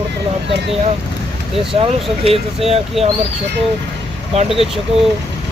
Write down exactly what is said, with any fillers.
ਪ੍ਰਣਾਮ ਕਰਦੇ ਹਾਂ ਤੇ ਸਭ ਨੂੰ ਸੰਦੇਸ਼ ਦੱਸੇ ਆ ਕਿ ਅੰਮ੍ਰਿਤ ਛਕੋ, ਵੰਡ ਕੇ ਛਕੋ।